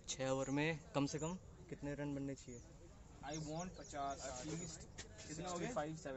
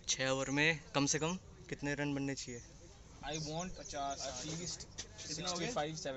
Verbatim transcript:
छः ओवर में कम से कम कितने रन बनने चाहिए? आई वांट पचास, एटलीस्ट सिक्सटी फाइव सेवेंटी।